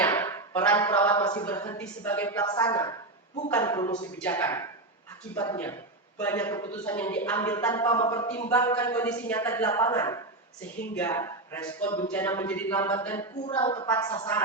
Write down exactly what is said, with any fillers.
peran perawat masih berhenti sebagai pelaksana, bukan perumus kebijakan. Akibatnya, banyak keputusan yang diambil tanpa mempertimbangkan kondisi nyata di lapangan, sehingga respon bencana menjadi lambat dan kurang tepat sasaran.